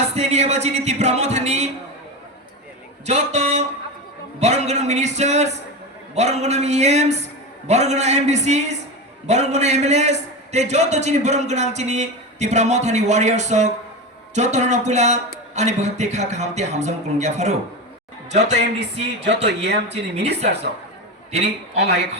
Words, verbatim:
Sustainable niti pramothani joto borongona ministers borongona E Ms borongona M B Cs borongona M L S te joto chini borongona chini ti pramothani warriors sok joto no pula ani bhakti kha khamte hamjam kulungya faro joto M D C joto E M chini ministers sok tini ongai